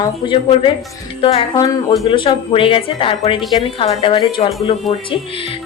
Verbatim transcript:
পুজো করবে। তো এখন ওইগুলো সব ভরে গেছে, তারপরে দিকে আমি খাবার দাবারের জলগুলো ভরছি।